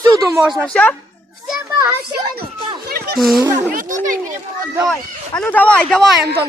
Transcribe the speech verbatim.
Всюду можна, все? Все магазини. Давай. А ну давай, давай, Антон.